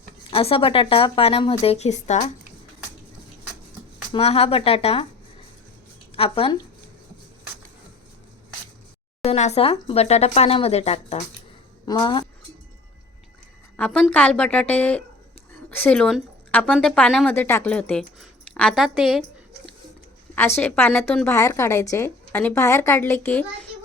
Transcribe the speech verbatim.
असा बटाटा पाण्यामध्ये खिसता. मग हा बटाटा आपण असा बटाटा पाण्यामध्ये टाकता. मग आपण काल बटाटे शिलून आपण ते पाण्यामध्ये टाकले होते. आता ते असे पाण्यातून बाहेर काढायचे आणि बाहेर काढले की